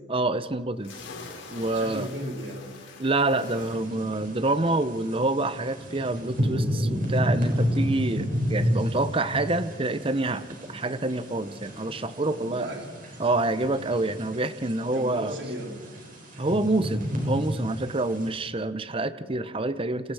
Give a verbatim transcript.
اه اسمه بودد. و لا لا ده هو دراما، واللي هو بقى حاجات فيها بلوت تويستس وبتاع، ان انت بتيجي يعني تبقى متوقع حاجة تلاقي تانية حاجة تانية خالص. يعني ارشحه لك والله. اه هيعجبك قوي. يعني هو بيحكي ان هو هو موسم هو موسم على فكرة، ومش مش حلقات كتير، حوالي تقريبا